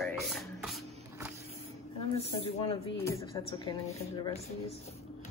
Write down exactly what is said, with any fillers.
Right. And I'm just gonna do one of these, if that's okay, and then you can do the rest of these.